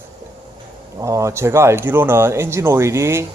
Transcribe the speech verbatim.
어, 제가 알기로는 엔진 오일이